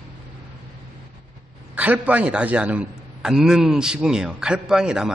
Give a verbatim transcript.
칼빵이 나지 않은, 않는 시궁이에요. 칼빵이 나면